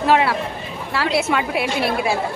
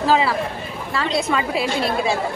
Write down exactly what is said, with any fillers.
ನೋಡೋಣ, ನಾನು ಟೇಸ್ಟ್ ಮಾಡಿಬಿಟ್ಟು ಹೇಳ್ತೀನಿ ಹೆಂಗಿದೆ ಅಂತ.